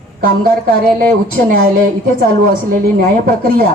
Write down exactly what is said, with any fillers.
कामगार कार्यालय, उच्च न्यायालय इथे चालू असलेली न्याय प्रक्रिया